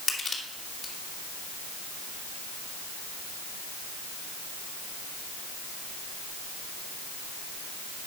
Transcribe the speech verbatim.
(no speech)